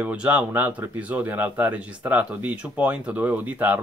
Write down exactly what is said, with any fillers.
Avevo già un altro episodio in realtà registrato di two point, dovevo editarlo